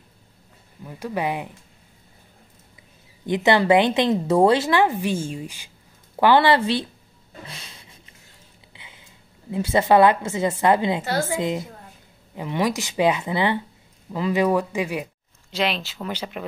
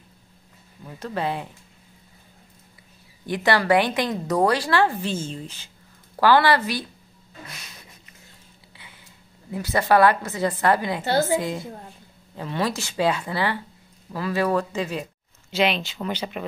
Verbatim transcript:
Muito bem. E também tem dois navios. Qual navio? Nem precisa falar que você já sabe, né? Que você é muito esperta, né? Vamos ver o outro dever. Gente, vou mostrar pra vocês.